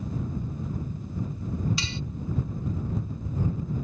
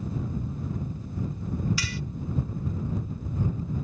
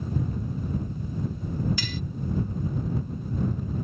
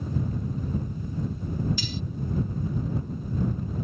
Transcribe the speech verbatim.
(no speech)